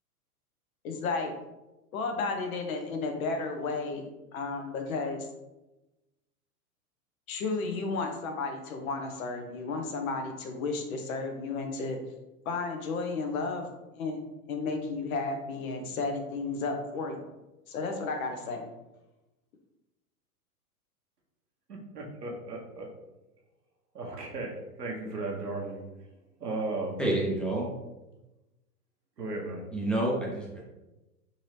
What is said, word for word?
It's like, go about it in a in a better way, um, because truly you want somebody to want to serve you, you want somebody to wish to serve you and to find joy and love in in making you happy and setting things up for you. So that's what I gotta say. Okay, thank you for that, Darby. Um, Hey, Joel, go ahead, man. you know, I just